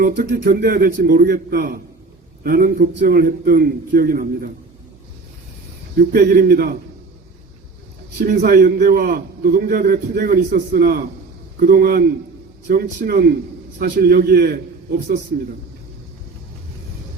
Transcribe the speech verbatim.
어떻게 견뎌야 될지 모르겠다라는 걱정을 했던 기억이 납니다. 육백 일입니다. 시민사회 연대와 노동자들의 투쟁은 있었으나 그동안 정치는 사실 여기에 없었습니다.